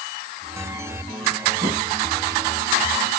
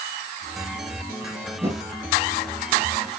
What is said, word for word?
(no speech)